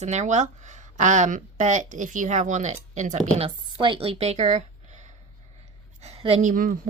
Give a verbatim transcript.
in there well. Um, but if you have one that ends up being a slightly bigger, then you